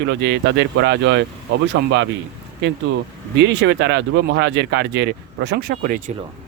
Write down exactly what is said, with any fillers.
ছিল যে তাদের পরাজয় অবশ্যম্ভাবী, কিন্তু বীর হিসেবে তারা ধ্রুব মহারাজের কার্যের প্রশংসা করেছিল।